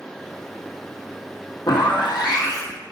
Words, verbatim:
(no speech)